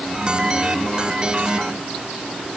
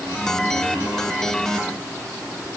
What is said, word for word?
(no speech)